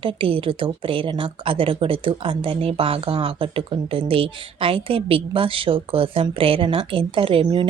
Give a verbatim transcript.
తీరుతో ప్రేరణ అదరగొడుతూ అందరినీ బాగా ఆకట్టుకుంటుంది. అయితే బిగ్ బాస్ షో కోసం ప్రేరణ ఎంత రెమ్యూనరేషన్